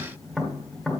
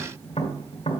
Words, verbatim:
(no speech)